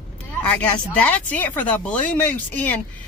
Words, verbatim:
All right, guys, that's it for the Blue Moose Inn.